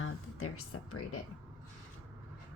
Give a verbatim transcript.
now that they're separated.